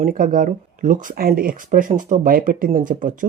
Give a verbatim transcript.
మోనికా గారు looks and ఎక్స్ప్రెషన్స్తో భయపెట్టిందని చెప్పొచ్చు.